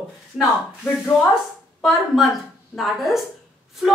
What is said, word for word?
Now, withdrawals per month, that is